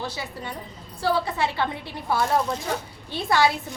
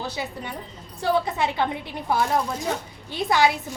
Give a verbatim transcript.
Post చేస్తున్నాను. So ఒక్కసారి కమ్యూనిటీని follow అవ్వచ్చు. ఈ సారీస్